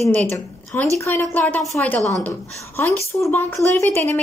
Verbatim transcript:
dinledim? Hangi kaynaklardan faydalandım? Hangi soru bankaları ve deneme